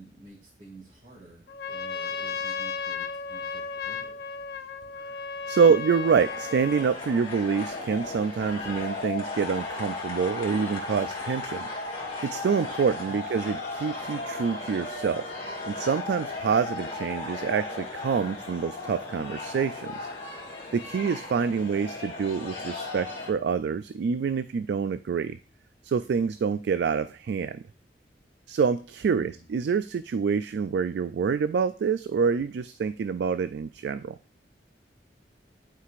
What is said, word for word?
makes things harder, or it even creates conflict with others. So you're right. Standing up for your beliefs can sometimes mean things get uncomfortable or even cause tension. It's still important because it keeps you true to yourself. And sometimes positive changes actually come from those tough conversations. The key is finding ways to do it with respect for others, even if you don't agree, so things don't get out of hand. So I'm curious, is there a situation where you're worried about this, or are you just thinking about it in general?